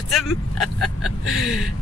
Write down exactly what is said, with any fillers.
them.